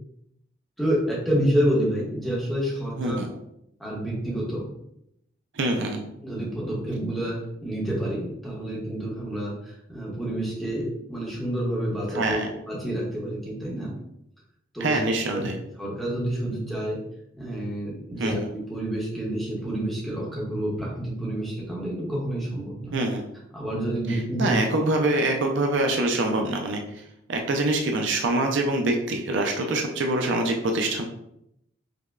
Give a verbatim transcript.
তো একটা বিষয় বলি ভাই যে আসলে হুম, সরকার হুম, আর ব্যক্তিগত হুম, হুম, যদি পদক্ষেপগুলা নিতে পারি তাহলে কিন্তু আমরা আ পরিবেশকে মানে সুন্দরভাবে বাঁচাতে হ্যাঁ, বাঁচিয়ে রাখতে পারি কি তাই না? তো হ্যাঁ, সরকার নিঃসন্দেহে। সরকার যদি শুধু চায় অ্যা যে হুম, আমি পরিবেশকে দেশের পরিবেশকে রক্ষা করব, প্রাকৃতিক পরিবেশকে তাহলে কিন্তু কখনোই সম্ভব না। হুম, হুম। আবার যদি না ব্যক্তিগত এককভাবে এককভাবে আসলে সম্ভব না। মানে একটা জিনিস কি মানে সমাজ এবং ব্যক্তি, রাষ্ট্র তো সবচেয়ে বড় সামাজিক প্রতিষ্ঠান।